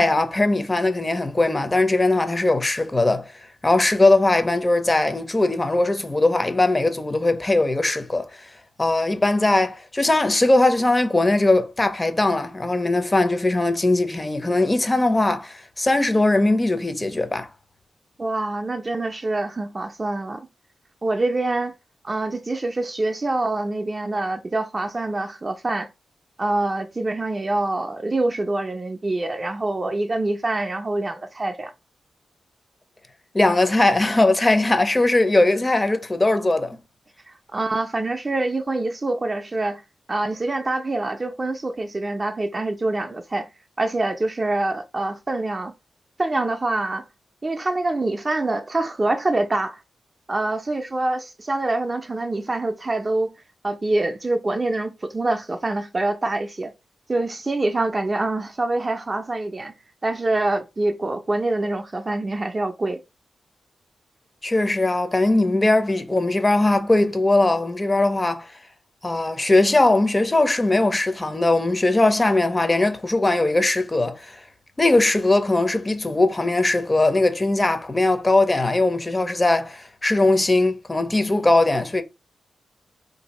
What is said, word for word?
哎呀，盆儿米饭那肯定很贵嘛，但是这边的话它是有食阁的，然后食阁的话一般就是在你住的地方，如果是祖屋的话，一般每个祖屋都会配有一个食阁。呃，一般在就像食阁的话，就相当于国内这个大排档了，然后里面的饭就非常的经济便宜，可能一餐的话三十多人民币就可以解决吧。哇，那真的是很划算了。我这边，嗯、就即使是学校那边的比较划算的盒饭，呃，基本上也要六十多人民币，然后一个米饭，然后两个菜这样。两个菜，我猜一下，是不是有一个菜还是土豆做的？啊、反正是一荤一素，或者是啊、你随便搭配了，就是荤素可以随便搭配，但是就两个菜，而且就是呃分量，分量的话，因为它那个米饭的它盒儿特别大，呃，所以说相对来说能盛的米饭和菜都呃比就是国内那种普通的盒饭的盒儿要大一些，就心理上感觉啊稍微还划算一点，但是比国国内的那种盒饭肯定还是要贵。确实啊，我感觉你们边儿比我们这边儿的话贵多了。我们这边儿的话，啊、学校我们学校是没有食堂的。我们学校下面的话，连着图书馆有一个食阁，那个食阁可能是比祖屋旁边的食阁那个均价普遍要高点了，因为我们学校是在市中心，可能地租高点，所以